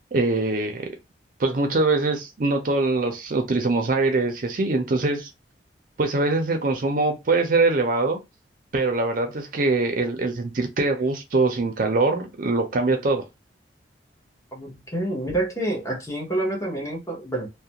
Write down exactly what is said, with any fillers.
eh, pues muchas veces no todos los utilizamos aires y así, entonces pues a veces el consumo puede ser elevado, pero la verdad es que el, el sentirte a gusto sin calor lo cambia todo. Ok, mira que aquí en Colombia también, en, Co- bueno,